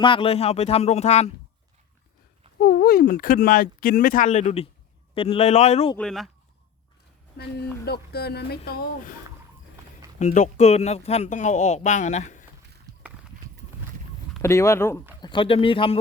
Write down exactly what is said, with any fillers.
มากเลยเอาไปทำโรงทานอุ้ยมันขึ้นมากินไม่ทันเลยดูดิเป็นร้อยๆลูกเลยนะมันดกเกินมันไม่โตมันดกเกินนะท่านต้องเอาออกบ้างนะพอดีว่าเขาจะมีทำ